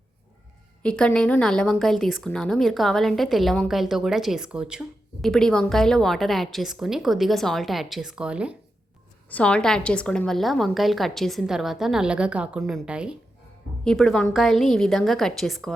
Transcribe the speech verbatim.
ఇక్కడ నేను నల్ల వంకాయలు తీసుకున్నాను. మీరు కావాలంటే తెల్ల వంకాయలతో కూడా చేసుకోవచ్చు. ఇప్పుడు ఈ వంకాయలో వాటర్ యాడ్ చేసుకొని కొద్దిగా సాల్ట్ యాడ్ చేసుకోవాలి. సాల్ట్ యాడ్ చేసుకోవడం వల్ల వంకాయలు కట్ చేసిన తర్వాత నల్లగా కాకుండా ఉంటాయి. ఇప్పుడు వంకాయల్ని ఈ విధంగా కట్ చేసుకోవాలి.